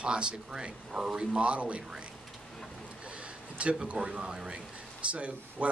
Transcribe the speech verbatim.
classic ring or a remodeling ring, a typical remodeling ring. So what